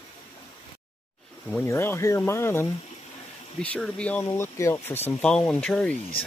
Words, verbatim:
And when you're out here mining, be sure to be on the lookout for some fallen trees.